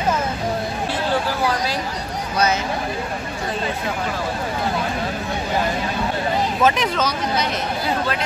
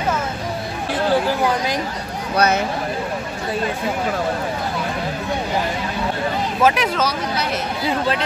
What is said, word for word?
Good morning. Why? What is wrong with my hair? What is